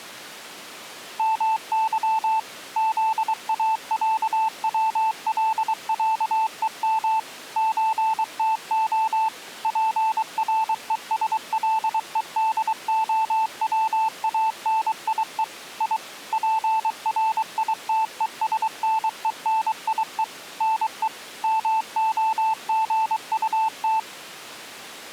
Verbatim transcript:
(no speech)